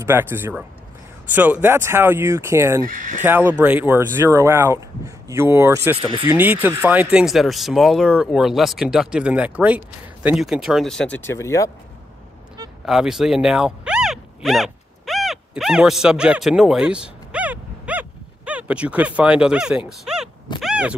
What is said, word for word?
back to zero. So that's how you can calibrate or zero out your system. If you need to find things that are smaller or less conductive than that grate, then you can turn the sensitivity up, obviously, and now, you know, it's more subject to noise, but you could find other things. As